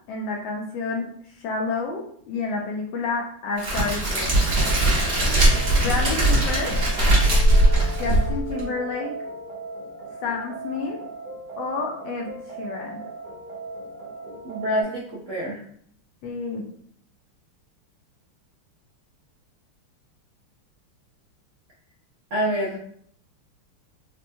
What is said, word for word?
en la canción Shallow y en la película A Star Is Born. Bradley Cooper, Justin Timberlake, Sam Smith o Ed Sheeran. Bradley Cooper. Sí. A ver,